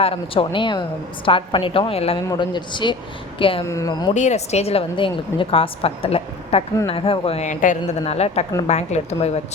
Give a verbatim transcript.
ஆரம்பித்தோடனே start பண்ணிட்டோம். எல்லாமே முடிஞ்சிருச்சு. முடிகிற ஸ்டேஜில் வந்து எங்களுக்கு கொஞ்சம் காசு பத்தலை. டக்குன்னு நகை என்கிட்ட இருந்ததுனால டக்குன்னு பேங்க்கில் எடுத்து போய் வச்சு